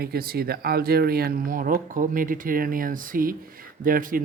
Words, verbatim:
I can see the Algerian Morocco Mediterranean Sea. There's in